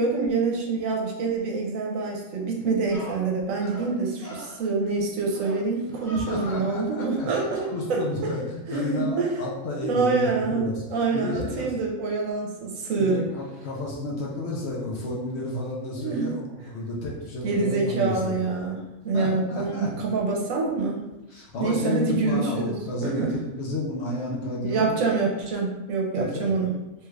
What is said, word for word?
Gördüm gene şimdi yazmış. Gene bir Excel daha istiyor. Bitmedi Excel'de de. Ben gideyim de şu sığ ne istiyor söyleyeyim. Konuşalım. Aynen. Aynen. Atayım da boyalansın. Sığ. Kafasına takılırsa o formülleri falan da söylüyor. Burada tek tuşa. Geri zekalı ya. Yani kafa basan mı? Ama neyse hadi görüşürüz. Kızım bunun ayağını kaydırıyor. Yapacağım yapacağım. Yok yapacağım onu.